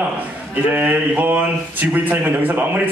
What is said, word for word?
이제 이번 지브이 타임은 여기서 마무리